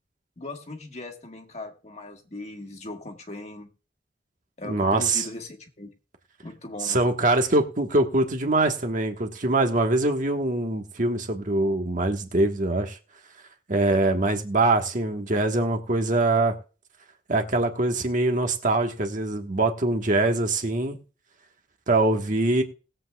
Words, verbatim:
Gosto muito de jazz também, cara, com Miles Davis, Joe Coltrane. É o que eu tenho ouvido Nossa. recentemente. Muito bom, São mano. caras que eu, que eu curto demais também, curto demais. Uma vez eu vi um filme sobre o Miles Davis, eu acho. É, mas, bah, assim, o jazz é uma coisa, é aquela coisa assim meio nostálgica. Às vezes bota um jazz assim pra ouvir.